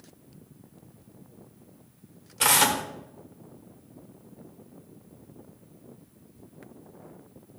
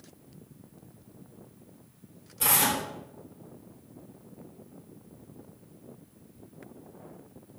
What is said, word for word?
(no speech)